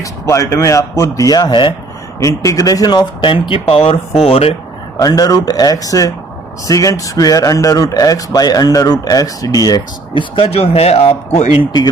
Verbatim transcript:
Next part में आपको दिया है इंटीग्रेशन ऑफ टेन की power four under root x second square under root x by under root x D x. इसका जो है आपको इंटीग्रेशन